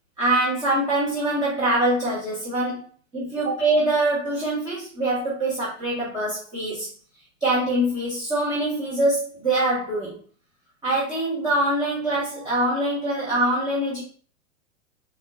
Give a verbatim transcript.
And sometimes even the travel charges, even if you pay the tuition fees, we have to pay separate a bus fees, canteen fees, so many fees they are doing. I think the online class uh, online class uh, online edu-